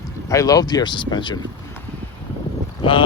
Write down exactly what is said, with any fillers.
I love the air suspension.